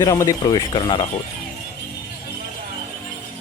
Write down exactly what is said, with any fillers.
मंदिरामध्ये प्रवेश करणार आहोत.